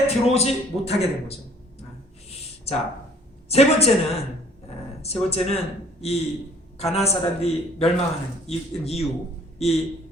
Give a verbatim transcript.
들어오지 못하게 된 거죠. 자, 세 번째는 세 번째는 이 가나안 사람들이 멸망하는 이유, 이